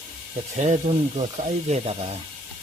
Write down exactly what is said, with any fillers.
재둔 그 사이즈에다가